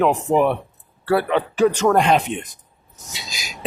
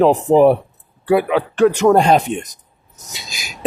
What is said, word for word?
for good, a good two and a half years.